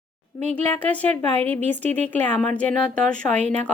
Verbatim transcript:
মেঘলা আকাশের বাইরে বৃষ্টি দেখলে আমার যেন তর সয় না।